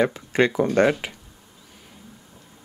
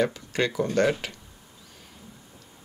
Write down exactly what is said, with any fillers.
Yep, click on that.